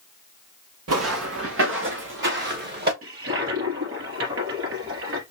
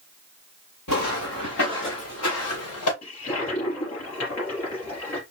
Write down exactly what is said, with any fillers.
(no speech)